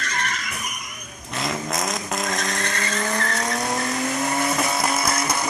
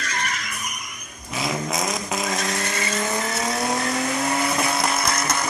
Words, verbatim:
(no speech)